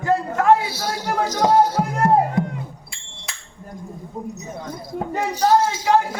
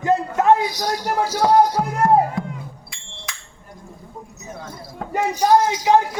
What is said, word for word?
என் தாயை சிரிக்க வேண்டும் என் தாயை காக்க